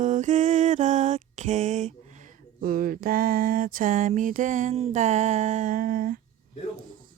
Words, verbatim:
그렇게 울다 잠이 든다.